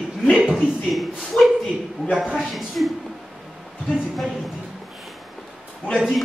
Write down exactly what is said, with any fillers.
méprisé, fouetté, on lui a craché dessus. Putain, c'est pas vérité. On lui a dit,